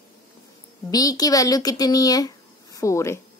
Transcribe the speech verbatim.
B की value कितनी है, फोर है।